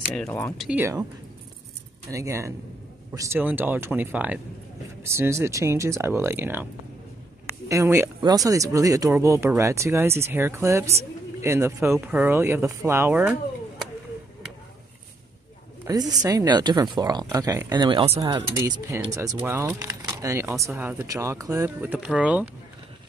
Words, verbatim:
Send it along to you. And again, we're still in one dollar twenty-five. As soon as it changes, I will let you know. And we, we also have these really adorable barrettes, you guys. These hair clips in the faux pearl. You have the flower. Are these the same? No, different floral. Okay. And then we also have these pins as well. And then you also have the jaw clip with the pearl.